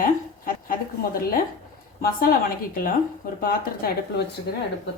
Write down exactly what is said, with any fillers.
அதுக்கு முதல்ல மசாலா வணக்கிக்கலாம். ஒரு பாத்திரத்தை அடுப்பில் வச்சுருக்கிறேன். அடுப்பு